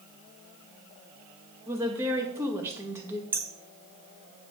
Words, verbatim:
It was a very foolish thing to do.